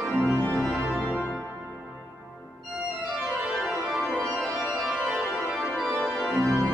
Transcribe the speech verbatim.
(no speech)